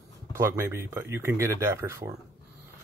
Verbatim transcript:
plug maybe, but you can get adapters for them.